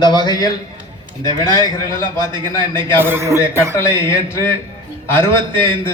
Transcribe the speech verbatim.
இந்த வகையில் இந்த விநாயகர்கள் எல்லாம் பார்த்தீங்கன்னா இன்னைக்கு அவர்களுடைய கட்டளையை ஏற்று அறுபத்தி ஐந்து